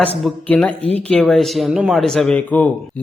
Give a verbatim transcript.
ಪಾಸ್ಬುಕ್ಕಿನ E K Y C ಯನ್ನು ಮಾಡಿಸಬೇಕು.